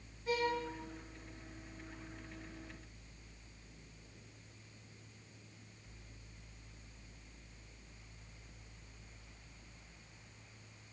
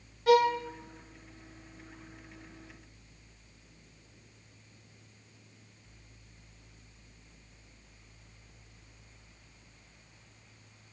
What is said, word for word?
(no speech)